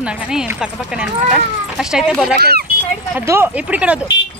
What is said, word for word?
కానీ పక్క పక్కనే అనమాట. ఫస్ట్ అయితే బొర్రా కేవ్స్ అద్దు, ఇప్పుడు ఇక్కడ వద్దు,